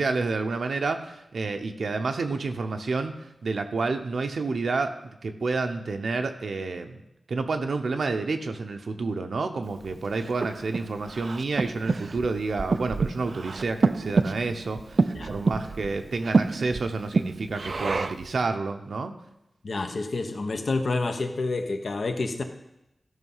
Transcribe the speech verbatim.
de alguna manera, eh, y que además hay mucha información de la cual no hay seguridad que puedan tener, eh, que no puedan tener un problema de derechos en el futuro, ¿no? Como que por ahí puedan acceder a información mía y yo en el futuro diga, bueno, pero yo no autoricé a que accedan a eso, por más que tengan acceso, eso no significa que puedan utilizarlo, ¿no? Ya, si es que, hombre, esto es el problema siempre de que cada vez que está